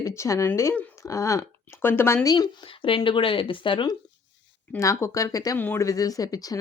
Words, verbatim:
ఇచ్చానండి. కొంతమంది రెండు కూడా వేపిస్తారు. నాకు ఒక్కరికైతే మూడు విజిల్స్ వేపించాను.